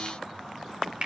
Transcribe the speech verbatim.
(no speech)